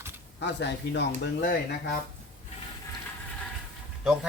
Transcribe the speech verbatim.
เข้าใส่พี่น้องเบิ่งเลยนะครับจก